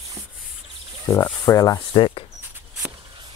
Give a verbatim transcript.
So that's free elastic.